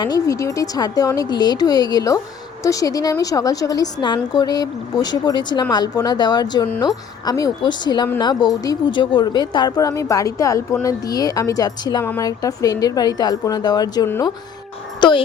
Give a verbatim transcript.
জানি ভিডিওটি ছাড়তে অনেক লেট হয়ে গেল। তো সেদিন আমি সকাল সকালই স্নান করে বসে পড়েছিলাম আলপনা দেওয়ার জন্য। আমি উপোস ছিলাম না, বৌদি পুজো করবে। তারপর আমি বাড়িতে আলপনা দিয়ে আমি যাচ্ছিলাম আমার একটা ফ্রেন্ডের বাড়িতে আলপনা দেওয়ার জন্য। তো